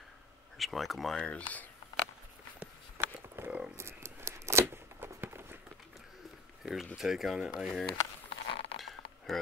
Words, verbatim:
Here's Michael Myers. Um, here's the take on it right here.